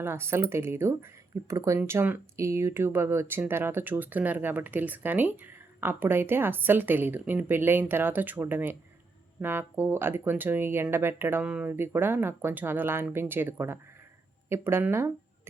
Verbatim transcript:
అలా అస్సలు తెలీదు. ఇప్పుడు కొంచెం ఈ యూట్యూబ్ అవి వచ్చిన తర్వాత చూస్తున్నారు కాబట్టి తెలుసు, కానీ అప్పుడైతే అస్సలు తెలీదు. నేను పెళ్ళయిన తర్వాత చూడడమే. నాకు అది కొంచెం ఎండబెట్టడం ఇది కూడా నాకు కొంచెం అదోలా అనిపించేది కూడా. ఎప్పుడన్నా